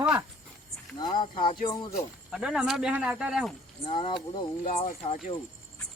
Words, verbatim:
ના થાચો હું તો અડો ને હમણાં બેહન આવતા રહે હું ના ના પૂરો ઊંઘ આવે થાચો હું